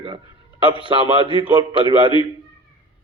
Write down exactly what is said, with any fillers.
अब सामाजिक और पारिवारिक